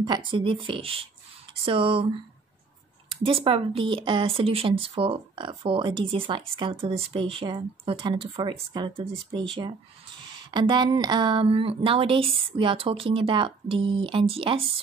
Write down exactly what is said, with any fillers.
impacts the fish. So this probably uh, solutions for uh, for a disease like skeletal dysplasia or thanatophoric skeletal dysplasia. And then um, nowadays we are talking about the N G S,